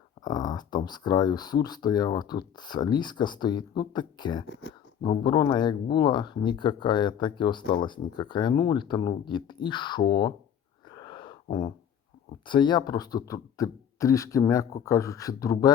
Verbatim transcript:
А там з краю Сур стояв, а тут Аліска стоїть. Ну таке. Ну, оборона як була нікакая, так і осталась нікакая. Ну, ультанув дід. І що? О, це я просто трішки, м'яко кажучи, друбе.